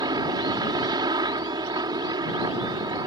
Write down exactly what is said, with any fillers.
(no speech)